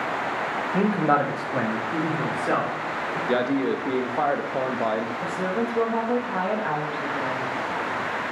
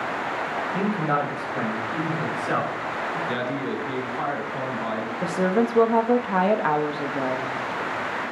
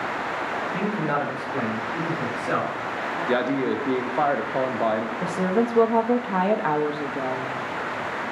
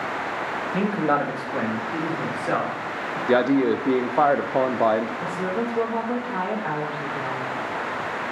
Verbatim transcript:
He could not have explained even to himself. The idea of being fired upon by... The servants will have their tired hours again.